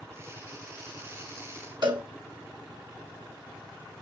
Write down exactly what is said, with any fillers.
(no speech)